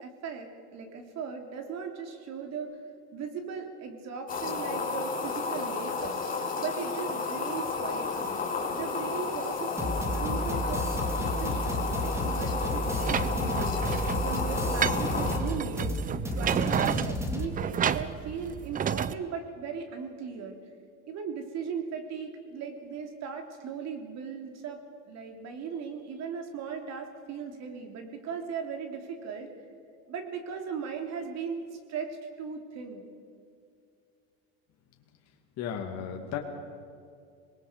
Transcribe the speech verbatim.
effect, like effort, does not just show the visible exhaustion like the physical labor, but it just drains quietly. The brain processes hundreds of thousands while disconnecting from the practice of moving, while meetings that feel important but very unclear. Even decision fatigue, like they start slowly builds up. Like by evening, even a small task feels heavy, but because they are very difficult, but because the mind has been stretched too thin. Yeah, that